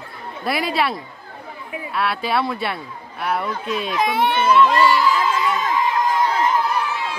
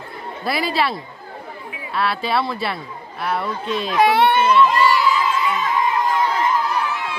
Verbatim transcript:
da ngeen di jàng ah te amul jàng ah ok commissaire